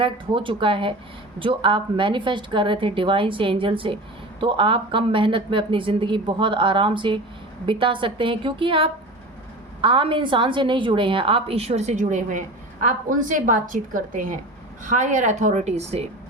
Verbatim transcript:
Contact हो चुका है, जो आप मैनिफेस्ट कर रहे थे डिवाइन से, एंजल से, तो आप कम मेहनत में अपनी ज़िंदगी बहुत आराम से बिता सकते हैं, क्योंकि आप आम इंसान से नहीं जुड़े हैं, आप ईश्वर से जुड़े हुए हैं। आप उनसे बातचीत करते हैं, हायर अथॉरिटीज़ से।